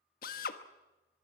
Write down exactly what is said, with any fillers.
(no speech)